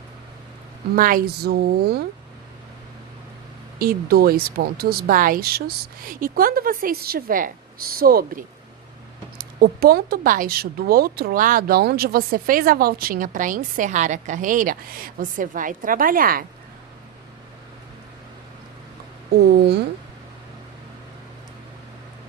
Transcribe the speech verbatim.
mais um e dois pontos baixos. E quando você estiver sobre o ponto baixo do outro lado, aonde você fez a voltinha para encerrar a carreira, você vai trabalhar um,